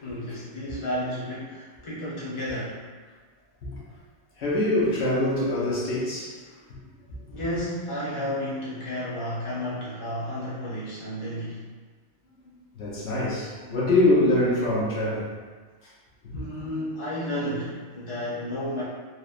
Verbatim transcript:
Mm, yes, these values bring people together. Have you traveled to other states? Yes, I have been to Kerala, Karnataka, Andhra Pradesh, and Delhi. That's nice. What do you learn from traveling? Mm, I learned that no